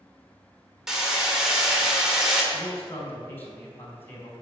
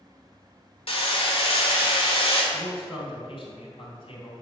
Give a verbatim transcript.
Gold star location in on the table